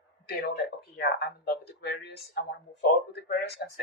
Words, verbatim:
they know like, okay, yeah, I'm in love with Aquarius, I want to move forward with Aquarius, and